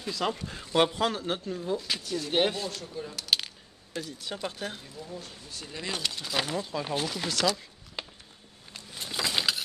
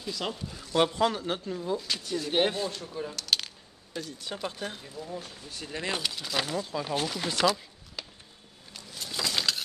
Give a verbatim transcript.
Plus simple, on va prendre notre nouveau petit S D F. Des bonbons au chocolat. Vas-y, tiens par terre. Des bonbons, mais c'est de la merde. Enfin, je montre, on va faire beaucoup plus simple.